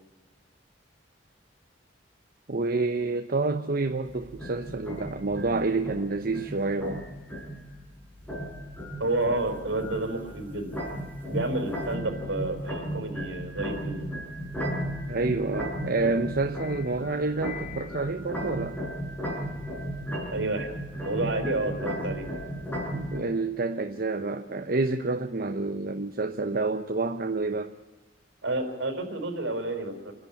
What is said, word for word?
وطه دسوقي برضه في مسلسل موضوع عائلي كان لذيذ شوية. هو اه الواد ده دمه خفيف جدا، بيعمل ستاند اب كوميدي ظريف جدا. أيوة. آه، مسلسل موضوع عائلي ده أنت اتفرجت عليه برضه ولا لأ؟ ايوه ايوه، موضوع عائلي اه اتفرجت عليه. التلات أجزاء بقى، إيه ذكرياتك مع المسلسل ده وانطباعك عنه إيه بقى؟ انا انا شفت الجزء الاولاني بس.